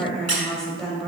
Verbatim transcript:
Partner ng mga sultan